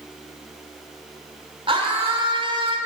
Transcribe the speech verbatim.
(no speech)